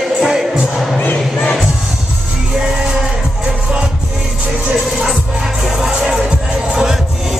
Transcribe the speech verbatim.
Take me next. Yeah, and fuck these bitches. I'm back about everything but these